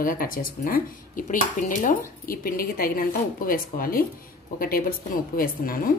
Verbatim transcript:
Cut చేసుకున్నా. ఇప్పుడు ఈ పిండిలో ఈ పిండికి తగినంత ఉప్పు వేసుకోవాలి. ఒక టేబుల్ స్పూన్ ఉప్పు వేస్తున్నాను.